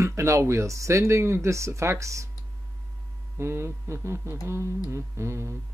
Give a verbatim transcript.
And now we are sending this fax.